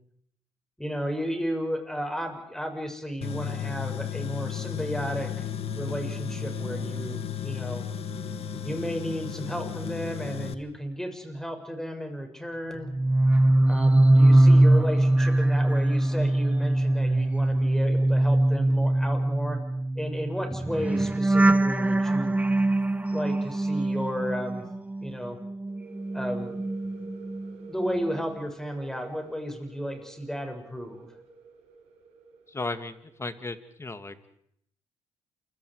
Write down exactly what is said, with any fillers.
You know, you you, uh, ob obviously, you wanna have a more symbiotic relationship where you you know, you may need some help from them, and then you can give some help to them in return. Um, do you see your relationship in that way? You said you mentioned that you wanna be able to help them more out more. In in what ways specifically would you like to see your, um, you know, um the way you help your family out? What ways would you like to see that improve? So I mean, if I could, you know, like